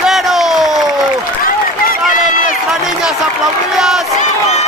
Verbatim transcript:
Sale nuestra niña Zapla Williams.